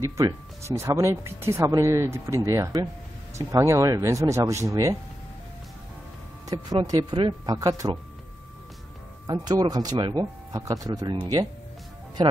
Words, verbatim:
니플 지금 사분의 일 피티 사분의 일 니플인데요. 지금 방향을 왼손에 잡으신 후에 테프론 테이프를 바깥으로, 안쪽으로 감지 말고 바깥으로 돌리는 게